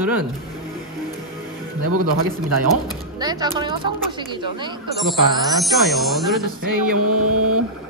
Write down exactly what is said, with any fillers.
오늘은 내보도록 하겠습니다. 영. 네, 자 그럼 영상 보시기 전에 구독과 좋아요 눌러주세요.